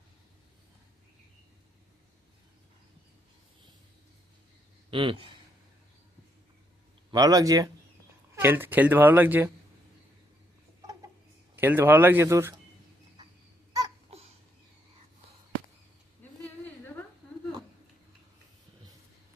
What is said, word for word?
হুম, ভালো লাগছে খেলতে খেলতে ভালো লাগছে খেলতে ভালো লাগছে তোর?